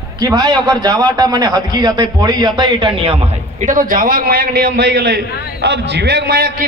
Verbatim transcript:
कि भाई अगर जावाटा माने हदकी जाते पड़ी जाता एटा नियम है, एटा तो जावाक मायाक नियम भई गेलै। अब जीवेक मायाक की